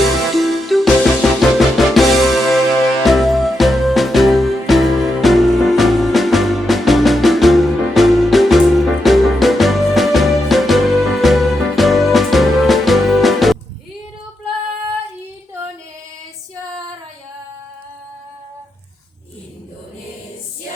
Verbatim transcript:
Indonesia Raya, Indonesia